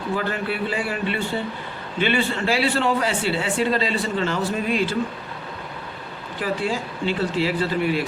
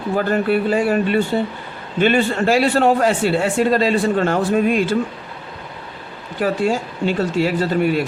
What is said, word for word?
Water and quick like and dilution dilution of acid, acid का dilution करना, उसमें भी हीट क्या होती है, निकलती है, एक्सोथर्मिक रिएक्शन।